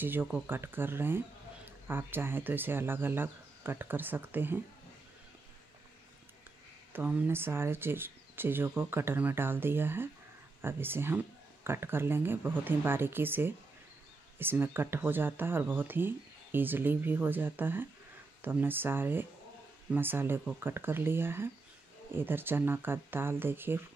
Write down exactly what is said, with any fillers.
चीज़ों को कट कर रहे हैं। आप चाहें तो इसे अलग अलग कट कर सकते हैं। तो हमने सारे चीज़ चीज़ों को कटर में डाल दिया है। अब इसे हम कट कर लेंगे। बहुत ही बारीकी से इसमें कट हो जाता है और बहुत ही ईजिली भी हो जाता है। तो हमने सारे मसाले को कट कर लिया है। इधर चना का दाल देखिए